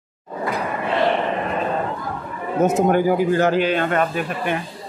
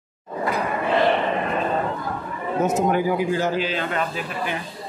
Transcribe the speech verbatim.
दोस्तों मरीजों की भीड़ आ रही है यहाँ पे, आप देख सकते हैं।